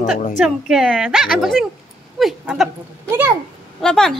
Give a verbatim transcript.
Jam ke. Nah, unboxing. Wih, mantap. Ini kan delapan.